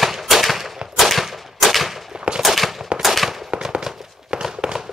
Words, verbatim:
(no speech)